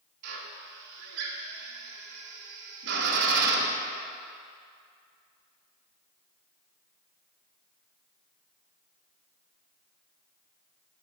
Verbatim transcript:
(no speech)